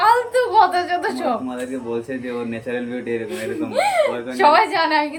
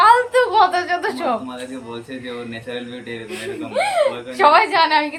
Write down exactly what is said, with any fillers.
ফালতু কথা যত সব। আমাদেরকে বলছে যে ওর ন্যাচারাল বিউটি এরকম এরকম। সবাই জানে আমি